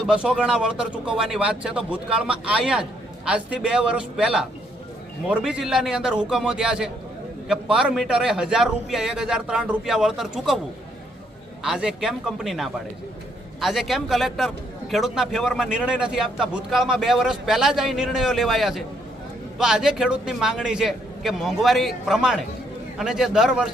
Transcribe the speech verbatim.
બસો ગણા વળતર ચૂકવવાની વાત છે તો ભૂતકાળમાં અહીંયા જ આજથી બે વર્ષ પહેલા મોરબી જિલ્લાની અંદર હુકમો થયા છે કે પર મીટરે હજાર રૂપિયા એક હજાર ત્રણ રૂપિયા વળતર ચૂકવવું. આજે કેમ કંપની ના પાડે છે? આજે કેમ કલેક્ટર ખેડૂતના ફેવરમાં નિર્ણય નથી આપતા? ભૂતકાળમાં બે વર્ષ પહેલા જ અહીં નિર્ણયો લેવાયા છે. તો આજે ખેડૂતની માંગણી છે કે મોંઘવારી પ્રમાણે અને જે દર વર્ષે